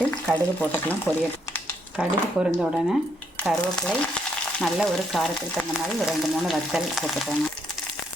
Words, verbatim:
கடுகு போட்டுக்கலாம். பொரியல் கடுகு பொரிஞ்ச உடனே கருவேப்பிலை, நல்ல ஒரு காரத்துக்கு தகுந்த மாதிரி ஒரு ரெண்டு மூணு வத்தல் போட்டுக்கோங்க.